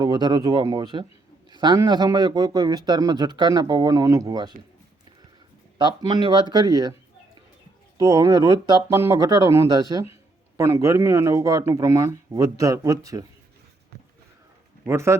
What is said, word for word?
વધારો જોવા મળશે. સાંજના સમયે કોઈ કોઈ વિસ્તારમાં ઝટકાના પવનો અનુભવાશે. તાપમાનની વાત કરીએ તો હવે રોજ તાપમાનમાં ઘટાડો નોંધાશે, પણ ગરમી અને ઉકળાટનું પ્રમાણ વધશે. વરસાદ